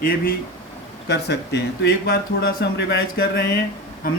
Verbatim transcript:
ये भी कर सकते हैं। तो एक बार थोड़ा सा हम रिवाइज कर रहे हैं। हम